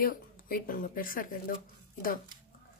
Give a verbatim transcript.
Wait பண்ணுங்க, பெருசா இருக்கு. இதான்